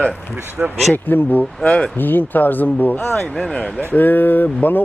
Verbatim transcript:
Evet, işte bu. Şeklim bu. Evet. Giyim tarzım bu. Aynen öyle. Ee, bana